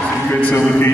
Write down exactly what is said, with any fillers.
Grade seventeen.